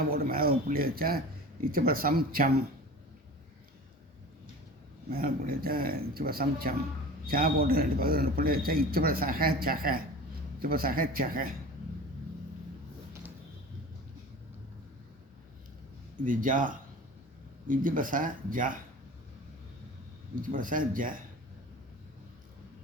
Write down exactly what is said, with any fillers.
போட்டு மேலே ஒரு புள்ளி வச்சா இச்சப்ப சம்சம், மேலே புள்ளி வச்சா இச்சப்ப சம்சம், சா போட்டு ரெண்டு பக்கம் ரெண்டு புள்ளி வச்சா இச்சப்ப சக சக, இச்சப்ப சக சக. இது ஜா, இச்சப்ப ச ஜா, இச்சப்ப ச ஜ.